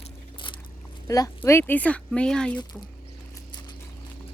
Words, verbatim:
Wala, wait, isa. May hayop po.